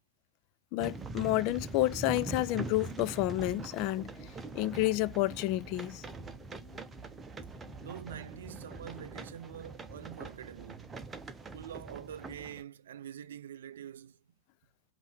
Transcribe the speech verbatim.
But modern sports science has improved performance and increased opportunities. Those nineties summer vacations were unforgettable, full of outdoor games and visiting relatives.